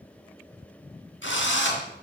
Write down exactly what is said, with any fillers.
(no speech)